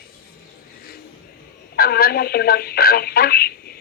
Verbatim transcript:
Aman, aku lapar.